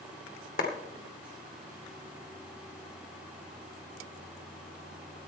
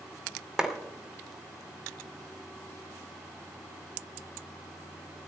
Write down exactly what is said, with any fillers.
(no speech)